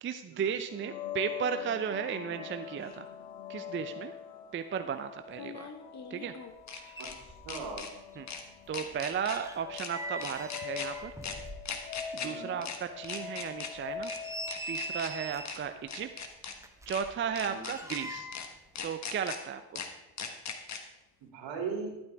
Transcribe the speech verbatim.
किस देश ने पेपर का जो है इन्वेंशन किया था? किस देश में पेपर बना था पहली बार? ठीक है, तो पहला ऑप्शन आपका भारत है यहाँ पर, दूसरा आपका चीन है यानी चाइना, तीसरा है आपका इजिप्ट, चौथा है आपका ग्रीस। तो क्या लगता है आपको? भाई